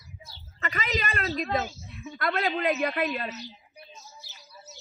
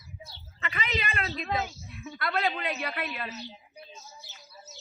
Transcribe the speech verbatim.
આ ખાઈ લ્યો હાલો ગીત ગાવ આ ભલે ભૂલાઈ ગયો ખાઈ લ્યો હાલો